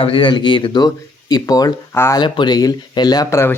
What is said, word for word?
അവധി നൽകിയിരുന്നു. ഇപ്പോൾ ആലപ്പുഴയിൽ എല്ലാ പ്രവി